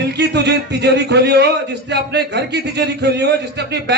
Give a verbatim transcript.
दिल की तुझे तिजोरी खोली हो, जिसने अपने घर की तिजोरी खोली हो, जिसने अपनी